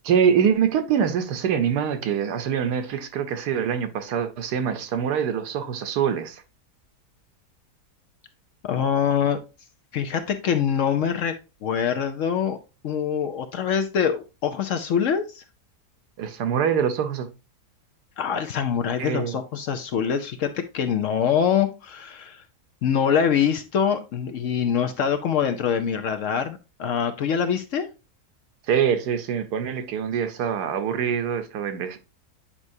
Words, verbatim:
Che, y dime, ¿qué opinas de esta serie animada que ha salido en Netflix? Creo que ha sido el año pasado. Se llama El Samurái de los Ojos Azules. Ah, fíjate que no me recuerdo. uh, ¿otra vez de ojos azules? El Samurái de los Ojos Azules. Ah, el samurái de los ojos azules. Fíjate que no, no la he visto y no ha estado como dentro de mi radar. Ah, ¿tú ya la viste? Sí, sí, sí. Ponele que un día estaba aburrido, estaba